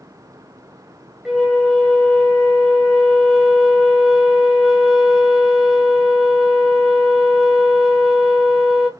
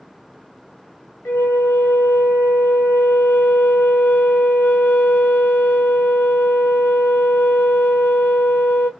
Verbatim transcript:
(no speech)